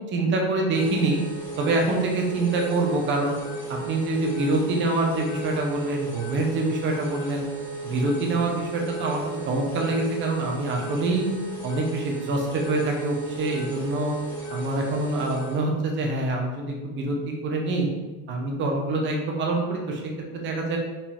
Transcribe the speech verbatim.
চিন্তা করে দেখিনি। তবে এখন থেকে চিন্তা করব। কারণ আপনি যে, যে বিরতি নেওয়ার যে বিষয়টা বললেন, ঘুমের যে বিষয়টা বললেন, বিরতি নেওয়ার বিষয়টা তো আমার কাছে চমৎকার লেগেছে। কারণ আমি আসলেই অনেক বেশি এক্সহস্টেড হয়ে থাকি অফিসে। এজন্য আমার এখন আ মনে হচ্ছে যে হ্যাঁ, আমি যদি একটু বিরতি করে নেই, আমি তো অনেকগুলো দায়িত্ব পালন করি। তো সেক্ষেত্রে দেখা যায়